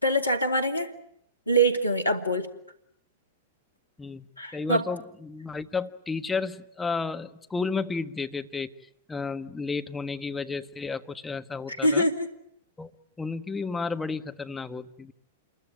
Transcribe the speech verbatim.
पहले चाटा मारेंगे। लेट क्यों हुई अब बोल। हम्म, कई बार तो अब भाई का टीचर्स स्कूल में पीट देते थे लेट होने की वजह से, या कुछ ऐसा होता था तो उनकी भी मार बड़ी खतरनाक होती थी।